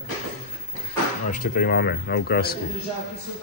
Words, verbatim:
A ještě tady máme na ukázku